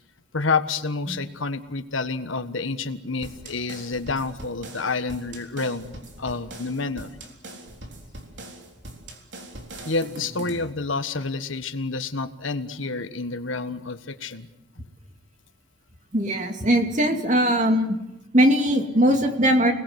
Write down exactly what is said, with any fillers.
Perhaps the most iconic retelling of the ancient myth is the downfall of the island r- realm of Numenor. Yet the story of the lost civilization does not end here in the realm of fiction. Yes, and since um, many most of them are